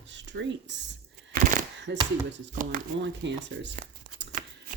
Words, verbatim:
streets. Let's see what is going on, Cancers.